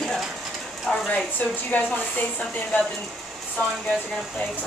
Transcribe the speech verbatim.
Yeah. All right. So do you guys want to say something about the song you guys are going to play?